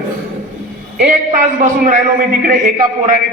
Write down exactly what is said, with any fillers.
एक तास बसून राहिलो मी तिकडे. एका पोराने